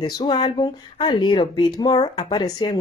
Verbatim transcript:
de su álbum A Little Bit More aparecía en